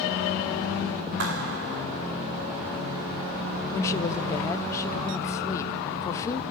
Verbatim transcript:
When she was in bed, she could not sleep. For food